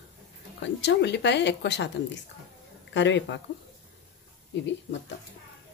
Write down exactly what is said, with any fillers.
కొంచెం ఉల్లిపాయ ఎక్కువ శాతం తీసుకో, కరివేపాకు, ఇవి మొత్తం